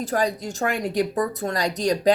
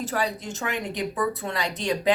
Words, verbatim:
You try, you're trying to give birth to an idea back.